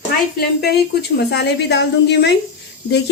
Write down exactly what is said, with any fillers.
High flame पे ही कुछ मसाले भी डाल दूंगी मैं। देखिए